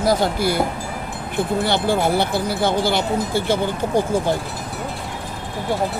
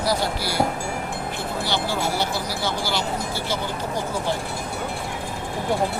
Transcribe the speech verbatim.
साठी शत्रूने आपल्यावर हल्ला करण्याच्या अगोदर आपण त्याच्यापर्यंत पोहोचलो पाहिजे.